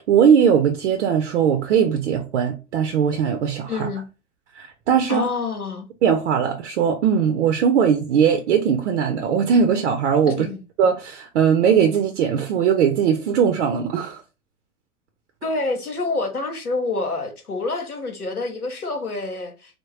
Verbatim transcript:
我也有个阶段说我可以不结婚，但是我想有个小孩儿。嗯，但是后哦，变化了，说嗯，我生活也也挺困难的，我再有个小孩儿，我不是说呃没给自己减负，又给自己负重上了吗？对，其实我当时我除了就是觉得一个社会